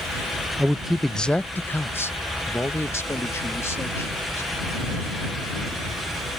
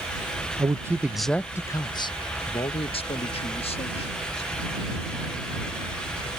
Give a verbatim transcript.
I would keep exact accounts of all the expenditures you sent me.